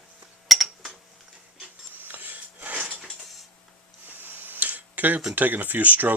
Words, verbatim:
Okay, I've been taking a few strokes